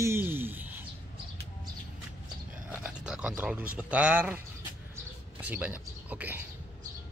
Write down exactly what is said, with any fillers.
Ya, kita kontrol dulu sebentar. Masih banyak. Oke.